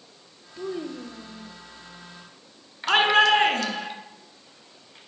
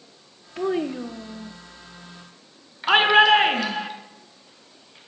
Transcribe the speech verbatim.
Are you ready?